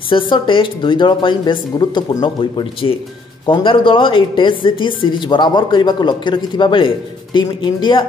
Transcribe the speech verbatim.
शेष टेस्ट दुई दल पर बेस गुरुत्वपूर्ण हो पड़ी। कंगारू दल यह टेस्ट जीति सीरीज बराबर करने को लक्ष्य रखिथिबा बेले टीम इंडिया